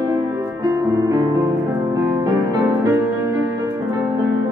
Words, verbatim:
(no speech)